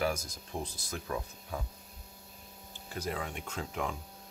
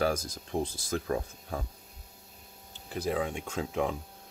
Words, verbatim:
does is it pulls the slipper off the pump because they're only crimped on